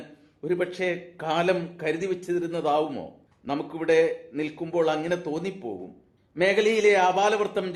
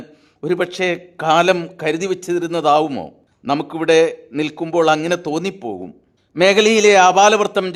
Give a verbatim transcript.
ഒരുപക്ഷെ കാലം കരുതി വച്ചിരുന്നതാവുമോ? നമുക്കിവിടെ നിൽക്കുമ്പോൾ അങ്ങനെ തോന്നിപ്പോകും. മേഖലയിലെ ആപാലവൃത്തം